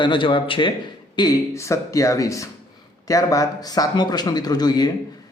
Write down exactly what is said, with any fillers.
એનો જવાબ છે એ સત્યાવીસ. ત્યારબાદ સાતમો પ્રશ્ન મિત્રો જોઈએ.